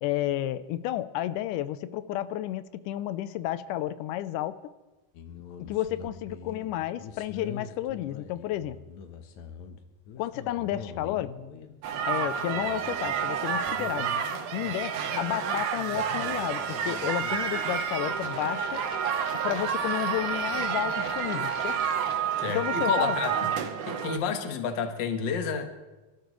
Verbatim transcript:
É, então, a ideia é você procurar por alimentos que tenham uma densidade calórica mais alta e que você consiga comer mais para ingerir mais calorias. Então, por exemplo, quando você está num déficit calórico, é, que não é o seu caso, você não superado, num déficit, a batata é um ótimo aliado, porque ela tem uma densidade calórica baixa para você comer um volume mais alto de comida, certo? Então, no seu caso, tem vários tipos de batata, tem a inglesa,